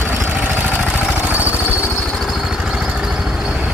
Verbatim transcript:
(no speech)